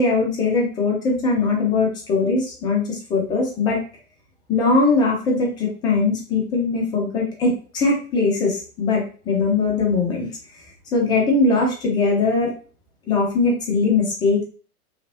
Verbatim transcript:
I would say that road trips are not about stories, not just photos, but long after the trip ends, people may forget exact places but remember the moments. So, getting lost together, laughing at silly mistakes,